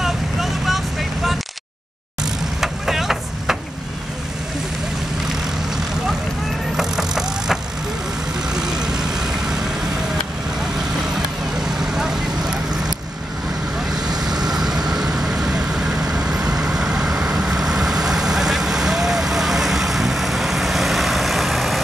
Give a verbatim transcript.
Another Welsh made fun. Someone else?